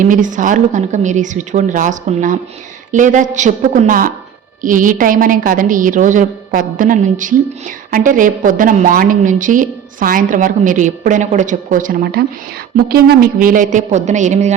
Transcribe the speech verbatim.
ఎనిమిది సార్లు కనుక మీరు ఈ స్విచ్ బోర్డ్ని రాసుకున్నా లేదా చెప్పుకున్నా, ఈ టైం అనే కాదండి, ఈ రోజు పొద్దున నుంచి అంటే రేపు పొద్దున మార్నింగ్ నుంచి సాయంత్రం వరకు మీరు ఎప్పుడైనా కూడా చెప్పుకోవచ్చు అనమాట. ముఖ్యంగా మీకు వీలైతే పొద్దున ఎనిమిది